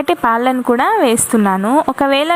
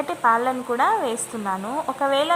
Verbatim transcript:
పాలన్ కూడా వేస్తున్నాను. ఒకవేళ